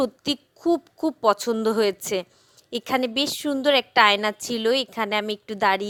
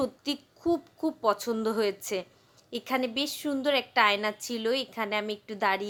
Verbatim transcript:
সত্যি খুব খুব পছন্দ হয়েছে। এখানে বেশ সুন্দর একটা আয়না ছিল, এখানে আমি একটু দাঁড়িয়ে